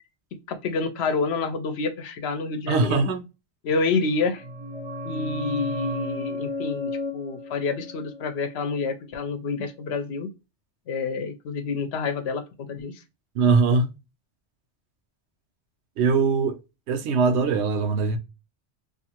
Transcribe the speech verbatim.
e ficar pegando carona na rodovia para chegar no Rio de Janeiro, Aham. eu iria e, enfim, tipo, faria absurdos para ver aquela mulher, porque ela não viesse pro Brasil. É, inclusive, muita raiva dela por conta disso. Aham. Eu, assim, eu adoro ela, ela é uma das